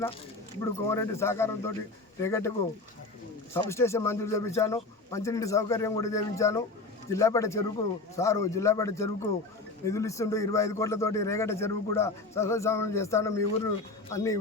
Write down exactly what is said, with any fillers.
ఇప్పుడు కోమరెడ్డి సహకారంతో రేగట్టుకు sub station మంజూరు చేయించాను, మంచినీటి సౌకర్యం కూడా చేయించాను. జిల్లాపేట చెరువుకు సారు జిల్లాపేట చెరువుకు నిధులు ఇస్తుంటూ ఇరవై ఐదు కోట్లతోటి రేగట్ట చెరువు కూడా సస్యశ్యామలం చేస్తాను. మీ ఊరు అన్ని